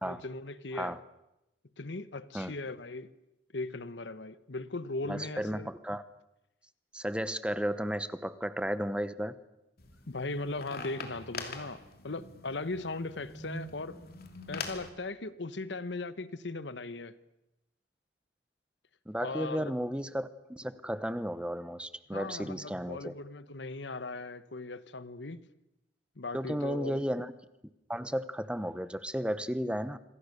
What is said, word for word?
हाँ, जिन्होंने की है, हाँ। इतनी अच्छी हुँ। है भाई, एक नंबर है भाई, बिल्कुल रोल बस में फिर ऐसा मैं है। पक्का सजेस्ट कर रहे हो तो मैं इसको पक्का ट्राई दूँगा इस बार। भाई मतलब हाँ, देखना तुमने ना, मतलब अलग ही साउंड इफेक्ट्स हैं और ऐसा लगता है कि उसी टाइम में जाके किसी ने बनाई है। बाकी अब यार और मूवीज़ का कॉन्सेप्ट खत्म ही हो गया ऑलमोस्ट वेब हाँ, सीरीज़ के मतलब आने से। हॉलीवुड में तो नहीं आ रहा है कोई अच्छा मूवी, बाकी क्योंकि तो मेन यही है ना कि कॉन्सेप्ट खत्म हो गया, जब से वेब सीरीज़ आए ना